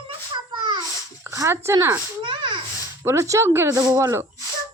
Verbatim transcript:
খাচ্ছে না, বলো চোখ গেলে দেবো, বলো।